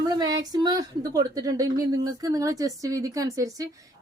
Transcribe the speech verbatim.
നമ്മൾ മാക്സിമം ഇത് കൊടുത്തിട്ടുണ്ട്. ഇനി നിങ്ങൾക്ക് നിങ്ങളെ ചെസ്റ്റ് വീതിക്ക് അനുസരിച്ച്